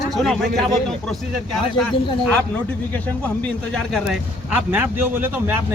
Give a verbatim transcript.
सुनो मैं क्या बोलता हूँ, प्रोसीजर क्या रहता है, आप नोटिफिकेशन को हम भी इंतजार कर रहे हैं, आप मैप दो बोले तो मैप